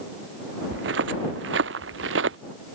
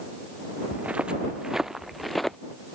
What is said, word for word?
(no speech)